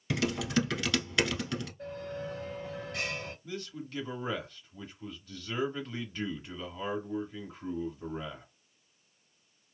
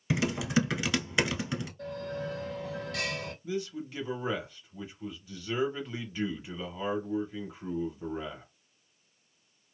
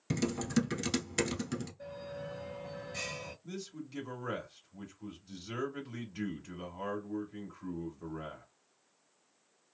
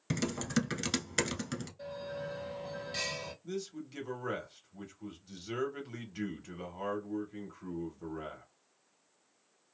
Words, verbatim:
This would give a rest which was deservedly due to the hard-working crew of the raft.